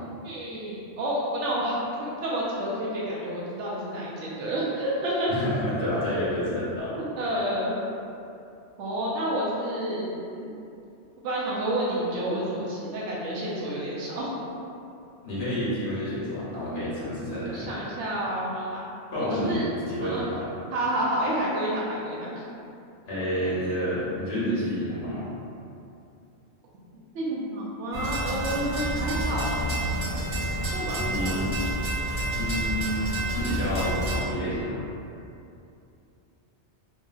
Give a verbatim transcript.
哦，那我好，这么扯的区别，感觉我知道你是哪一间的了。对啊，这样也可以猜得到。呃，哦，那我是，我本来想说问你，你觉得我是什么系，但感觉线索有点少。你可以提供一些线索啊，然后我可以尝试猜猜看。我想一下哦，不然我是，我自己问你嗯，好了。好好好，一海归一海，海归一海。诶，你的你觉得你的系很忙吗？那个好吗？呃，还好，不忙。你嗯是比较逃避类型的吗？